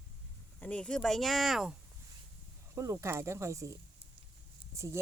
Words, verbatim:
อันนี้คือใบยาวคุณลูกค้าจังค่อยสิสิ